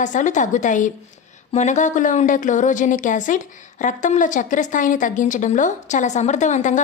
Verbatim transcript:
అవకాశాలు తగ్గుతాయి. మునగాకులో ఉండే క్లోరోజెనిక్ యాసిడ్ రక్తంలో చక్కెర స్థాయిని తగ్గించడంలో చాలా సమర్థవంతంగా